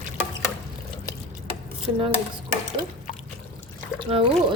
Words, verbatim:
ಚೆನ್ನಾಗಿ ಮಿಕ್ಸ್ಕೊಟ್ಟು ನಾವು